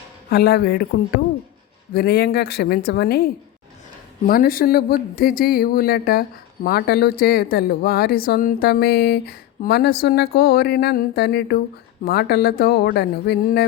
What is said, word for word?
అలా వేడుకుంటూ వినయంగా క్షమించమని, మనుషులు బుద్ధి జీవులట, మాటలు చేతలు వారి సొంతమే, మనసున కోరినంతనిటు మాటలతోడను విన్న